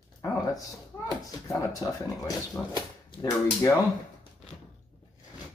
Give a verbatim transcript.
Oh, that's, oh, it's kind of tough anyways, but there we go.